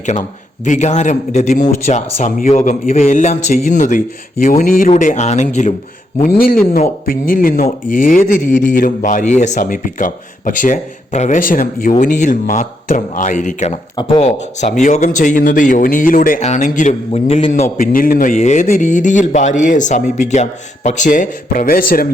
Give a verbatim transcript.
ക്കണം. വികാരം, രതിമൂർച്ച, സംയോഗം ഇവയെല്ലാം ചെയ്യുന്നത് യോനിയിലൂടെ ആണെങ്കിലും മുന്നിൽ നിന്നോ പിന്നിൽ നിന്നോ ഏത് രീതിയിലും ഭാര്യയെ സമീപിക്കാം. പക്ഷേ പ്രവേശനം യോനിയിൽ മാത്രം ആയിരിക്കണം. അപ്പോൾ സംയോഗം ചെയ്യുന്നത് യോനിയിലൂടെ ആണെങ്കിലും മുന്നിൽ നിന്നോ പിന്നിൽ നിന്നോ ഏത് രീതിയിൽ ഭാര്യയെ സമീപിക്കാം. പക്ഷേ പ്രവേശനം